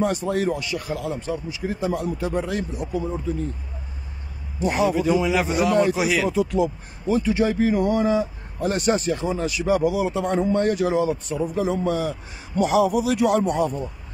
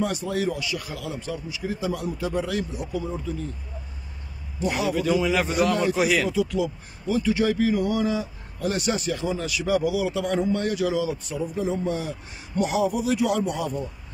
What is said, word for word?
مع اسرائيل وعلى الشيخ العلم، صارت مشكلتنا مع المتبرعين بالحكومه الاردنيه. محافظه بدهم ينفذوا امر كوهين تطلب، وانتم جايبينه هنا على اساس يا اخواننا الشباب هذول طبعا هم يجهلوا هذا التصرف، قال هم محافظ يجوا على المحافظه.